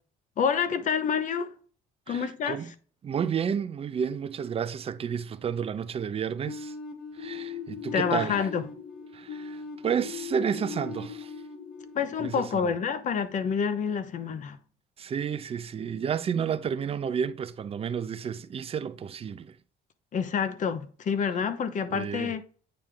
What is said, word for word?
Hola, ¿qué tal, Mario? ¿Cómo Com- estás? Muy bien, muy bien, muchas gracias. Aquí disfrutando la noche de viernes. ¿Y tú qué tal? Trabajando. Pues en esas ando, Pues en un esas poco, ando. ¿verdad? Para terminar bien la semana. Sí, sí, sí. Ya si no la termina uno bien, pues cuando menos dices, hice lo posible. Exacto, sí, ¿verdad? Porque Sí, aparte,